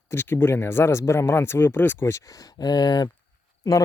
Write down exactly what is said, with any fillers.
трішки буряни. Зараз беремо ранцевий оприскувач. Е,